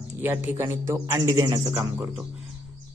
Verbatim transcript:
या ठिकाणी तो अंडी देण्याचं काम करतो.